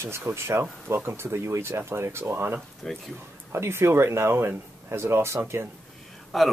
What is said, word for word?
Coach Chow, welcome to the U H Athletics Ohana. Thank you. How do you feel right now, and has it all sunk in?